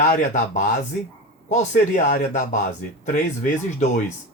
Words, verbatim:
área da base. Qual seria a área da base? três vezes dois.